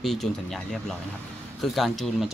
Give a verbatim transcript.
ปีจูนสัญญาณเรียบร้อยนะครับคือการจูนมัน